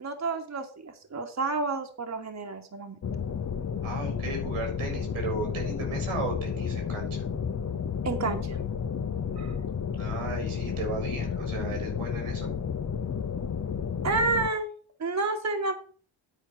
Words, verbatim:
No todos los días, los sábados por lo general solamente. Ah, ok, jugar tenis, pero ¿tenis de mesa o tenis en cancha? En cancha. Ah, y sí, te va bien, o sea, eres buena en eso. Ah, no soy una